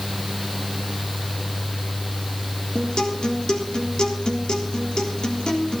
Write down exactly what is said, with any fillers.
(no speech)